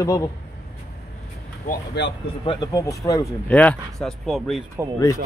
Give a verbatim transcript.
The bubble. What? Because the, the bubble's frozen. Yeah. It says plum, reads plum all the time.